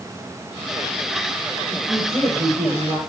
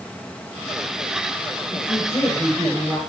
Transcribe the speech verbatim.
Ini